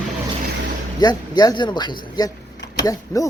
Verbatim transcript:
Gel, gel canım bakayım sen. Gel, gel. Ne oldu?